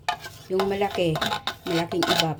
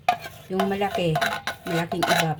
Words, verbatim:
Yung malaki, malaking ibab.